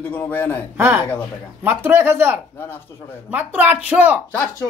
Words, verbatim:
যদি কোনো ভাই নেয় এক হাজার টাকা মাত্র এক হাজার না আটশো টাকা মাত্র আটশো চারশো